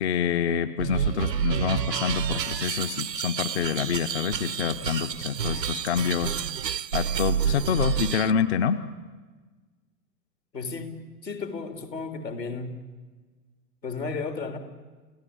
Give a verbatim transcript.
que pues nosotros nos vamos pasando por procesos y son parte de la vida, ¿sabes? Irse adaptando pues, a todos estos cambios, a todo, pues a todo, literalmente, ¿no? Pues sí, sí, supongo, supongo que también, pues no hay de otra, ¿no?